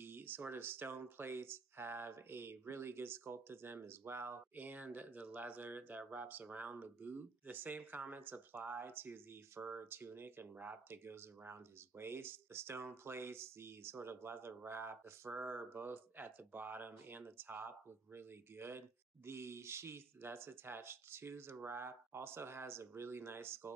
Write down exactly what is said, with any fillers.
The sort of stone plates have a really good sculpt to them as well, and the leather that wraps around the boot. The same comments apply to the fur tunic and wrap that goes around his waist. The stone plates, the sort of leather wrap, the fur, both at the bottom and the top look really good. The sheath that's attached to the wrap also has a really nice sculpt